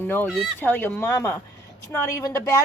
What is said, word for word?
No, you tell your mama. It's not even the bad